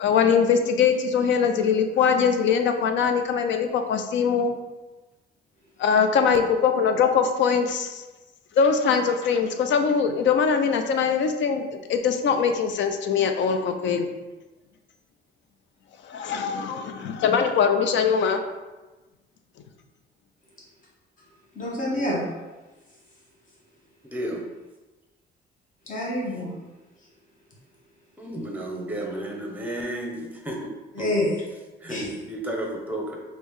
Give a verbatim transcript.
uh, wali investigate hizo hela zililipwaje, zilienda kwa nani, kama imelipwa kwa simu, uh, kama ilikuwa kuna drop off points, those kinds of things. Kwa sababu ndio maana mimi nasema this thing, it does not making sense to me at all kwa kweli. Tabani kuwarudisha nyuma. Doctor Ndia. Ndio. Karibu. Mnaongea maneno mengi. Eh. Nitaka kutoka.